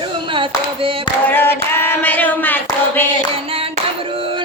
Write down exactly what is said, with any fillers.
રૂમાં શોભે બરોડા મારુમાં શોભે એના ડમરું